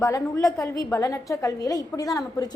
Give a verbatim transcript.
பலனுள்ள கல்வி, பலனற்ற கல்வியில் இப்படி தான் நம்ம பிரிச்சு